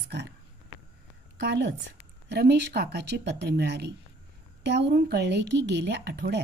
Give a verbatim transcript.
नमस्कार. कालच रमेश काकाचे पत्र मिळाले. त्यावरून कळले की गेल्या आठवड्यात